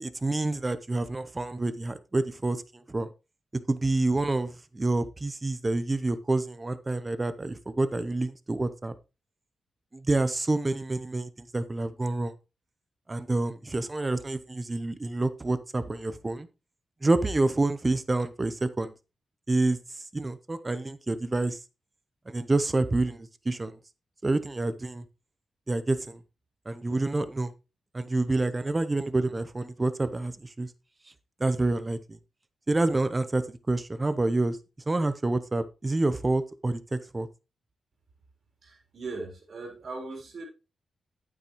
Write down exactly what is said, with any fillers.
it means that you have not found where the ha- where the fault came from. It could be one of your P Cs that you gave your cousin one time like that that you forgot that you linked to WhatsApp. There are so many, many, many things that could have gone wrong. And um, if you're someone that does not even use a, a locked WhatsApp on your phone, dropping your phone face down for a second is, you know, someone can link your device and then just swipe away the notifications. So everything you are doing, they are getting, and you would not know. And you'll be like, I never give anybody my phone. It's WhatsApp that has issues. That's very unlikely. So that's my own answer to the question. How about yours? If someone hacks your WhatsApp, is it your fault or the text fault? Yes, and I will say